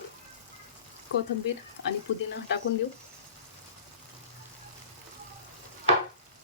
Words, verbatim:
कोथिंबीर आणि पुदिना टाकून देऊ.